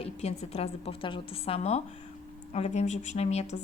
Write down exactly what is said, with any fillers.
i pięćset razy powtarzał to samo, ale wiem, że przynajmniej ja to